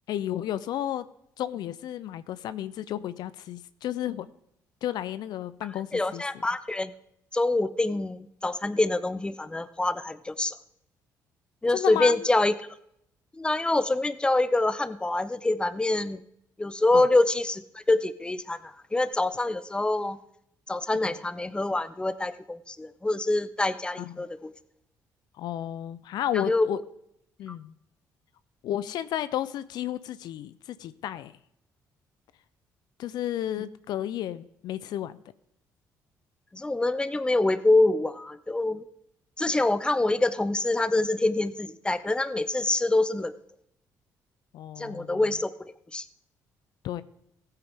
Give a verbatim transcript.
哎，有有时候中午也是买个三明治就回家吃，就是回就来那个办公室对，我现在吃吃。发觉中午订早餐店的东西，反而花的还比较少，你就随便真的吗？叫一个。那因为我随便叫一个汉堡还是铁板面，有时候嗯，六七十块就解决一餐啊。因为早上有时候早餐奶茶没喝完，就会带去公司，或者是带家里喝的过去，哦，哈，我这样就我嗯，我现在都是几乎自己自己带欸，就是隔夜没吃完的。可是我们那边就没有微波炉啊，就之前我看我一个同事，他真的是天天自己带，可是他每次吃都是冷的，这样我哦，都会受不了，不行。对，